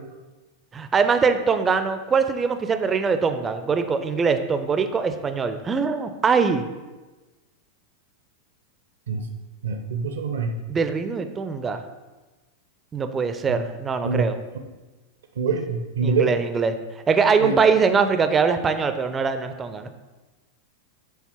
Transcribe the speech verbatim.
Además del tongano, ¿cuál es el idioma oficial del reino de Tonga? Gorico, inglés, tongorico, español. ¡Ay! Del reino de Tonga. No puede ser. No, no creo. Inglés, inglés. Es que hay un país en África que habla español, pero no, era, no es Tonga, ¿no?